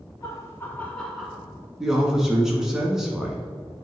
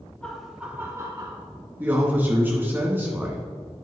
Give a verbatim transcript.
The officers were satisfied.